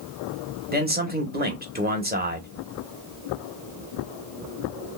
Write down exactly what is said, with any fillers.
Then something blinked to one side.